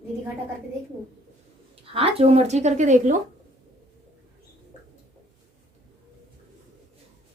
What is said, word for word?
दीदी घाटा करके देख लो। हाँ जो मर्जी करके देख लो।